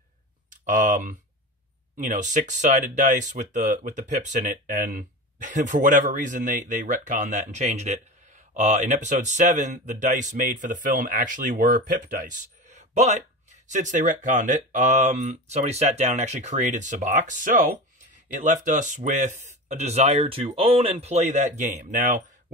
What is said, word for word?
um, you know, six-sided dice with the with the pips in it, and for whatever reason they they retconned that and changed it. Uh, in episode seven, the dice made for the film actually were pip dice, but since they retconned it, um, somebody sat down and actually created Sabacc, so it left us with a desire to own and play that game. Now,